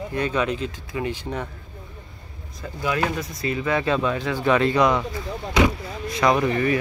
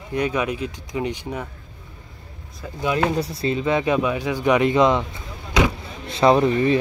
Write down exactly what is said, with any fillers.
ये गाड़ी की कंडीशन है, गाड़ी अंदर से सील पैक है, बाहर से गाड़ी का शावर व्यू है।